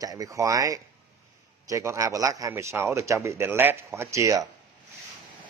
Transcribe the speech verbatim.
chạy với khóa trên con A Black hai mươi sáu được trang bị đèn led khóa chìa.